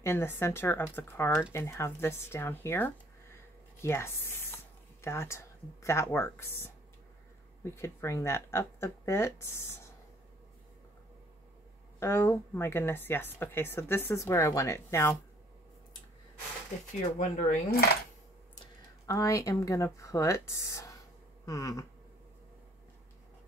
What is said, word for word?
in the center of the card and have this down here. Yes, that, that works. We could bring that up a bit. Oh my goodness, yes. Okay, so this is where I want it. Now, if you're wondering, I am gonna put, hmm,